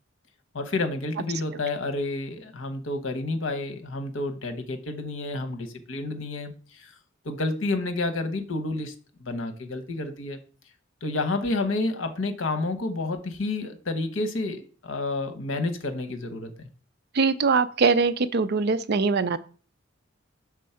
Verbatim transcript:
और फिर हमें गिल्ट फ़ील होता है, एब्सोल्युटली। अरे! हम तो कर ही नहीं पाए, हम तो डेडिकेटेड नहीं है, हम डिसिप्लिन्ड नहीं है। तो गलती हमने क्या कर दी, टू डू लिस्ट बना के गलती कर दी है। तो यहाँ पे हमें अपने कामों को बहुत ही तरीके से अ, मैनेज करने की ज़रूरत है। जी, तो आप कह रहे हैं कि टू डू लिस्ट नहीं बनाना